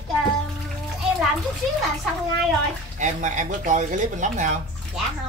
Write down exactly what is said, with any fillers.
À, em làm chút xíu là xong ngay rồi. Em em có coi cái clip anh Lắm này không? Dạ không.